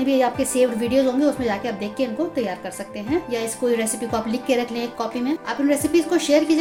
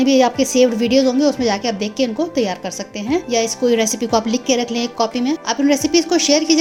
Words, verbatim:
भी आपके saved videos होंगे, उसमें जाके आप देख के इनको तैयार कर सकते हैं, या इस कोई रेसिपी को आप लिख के रख लें एक कॉपी में। आप इन रेसिपीज को शेयर कीजिए